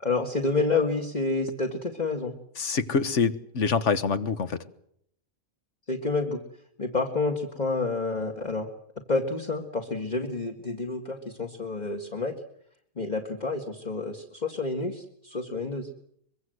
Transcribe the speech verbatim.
Alors ces domaines-là, oui, c'est c tu as tout à fait raison. C'est que c'est les gens travaillent sur MacBook, en fait. C'est que MacBook. Mais par contre, tu prends, heu, alors pas tous, hein, parce que j'ai déjà vu des des développeurs qui sont sur, heu, sur Mac, mais la plupart, ils sont sur, heu, s soit sur Linux, soit sur Windows.